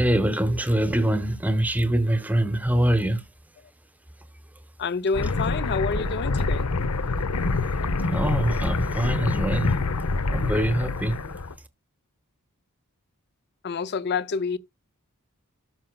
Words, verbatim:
Hey, welcome to everyone. I'm here with my friend. How are you? I'm doing fine. How are you doing today? Oh, I'm fine as well. I'm very happy. I'm also glad to be